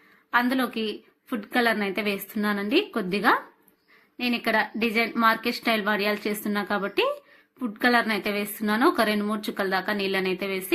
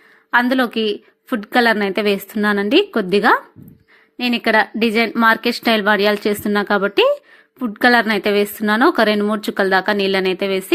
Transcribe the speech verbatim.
అందులోకి ఫుడ్ కలర్ని అయితే వేస్తున్నానండి కొద్దిగా. నేను ఇక్కడ డిజైన్ మార్కెట్ స్టైల్ వడియాలు చేస్తున్నా కాబట్టి ఫుడ్ కలర్ని అయితే వేస్తున్నాను. ఒక రెండు మూడు చుక్కల దాకా నీళ్ళని అయితే వేసి